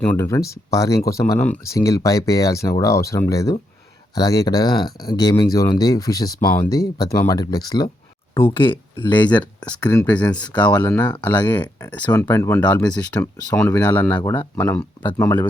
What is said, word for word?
Parking ఉంటుంది friends. Parking కోసం మనం సింగిల్ పైప్ వేయాల్సిన కూడా అవసరం లేదు. అలాగే ఇక్కడ గేమింగ్ జోన్ ఉంది, ఫిషెస్ స్పా ఉంది ప్రతిమా మల్టీప్లెక్స్లో. టూ కే లేజర్ స్క్రీన్ ప్రెజెన్స్ కావాలన్నా, అలాగే seven point one Dolby system sound వినాలన్నా కూడా మనం ప్రతిమా మల్టీప్లెక్స్